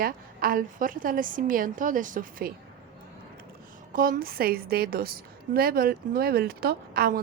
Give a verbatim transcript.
al fortalecimiento de su fe. Con seis dedos, no he vuelto a